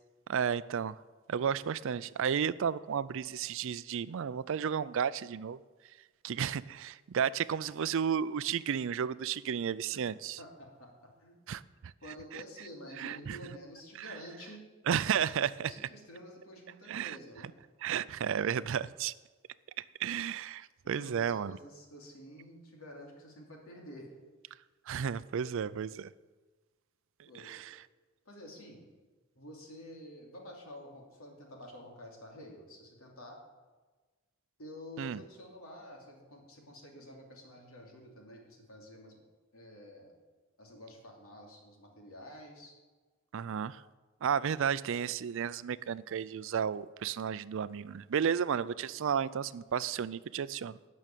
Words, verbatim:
É, então, eu gosto bastante. Aí eu tava com uma brisa esses dias de, mano, vontade de jogar um gacha de novo. Que gacha é como se fosse o, o Tigrinho, o jogo do Tigrinho, é viciante. Pode até ser, mas ele não é, não te garante cinco estrelas depois de muita coisa, né? É verdade. Pois é, Algumas mano. coisas assim te garante que você sempre vai perder. Pois é, pois é. Pois. Fazer assim, você vai baixar o, for tentar baixar o Honkai Star Rail? Se você tentar, eu te Hum, adiciono lá. Você, você consegue usar meu personagem de ajuda também para você fazer umas, é, as negócios de farmar os, os materiais. aham. Ah, verdade, tem esse, tem essa mecânica aí de usar o personagem do amigo, né? Beleza, mano, eu vou te adicionar lá então. Se me passa o seu nick, eu te adiciono.